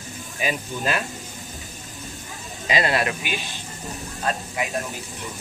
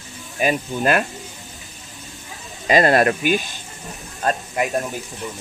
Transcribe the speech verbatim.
and tuna and another fish at kahit anong bake sa buo.